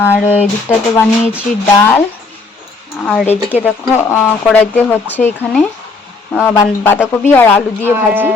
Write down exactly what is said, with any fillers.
আর এদিকটাতে বানিয়েছি ডাল। আর এদিকে দেখো কড়াইতে হচ্ছে এখানে বাঁধাকপি আর আলু দিয়ে ভাজি।